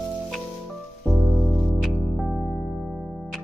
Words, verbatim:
(no speech)